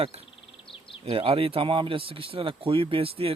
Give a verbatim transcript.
Arıyı tamamıyla sıkıştırarak koyu besleyerek